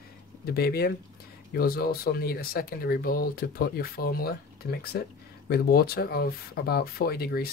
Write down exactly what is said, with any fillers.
the baby in. You'll also need a secondary bowl to put your formula to mix it with water of about forty degrees